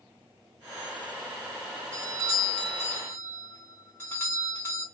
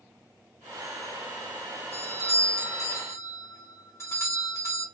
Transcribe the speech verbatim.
(no speech)